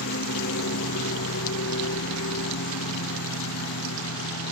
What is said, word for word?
(no speech)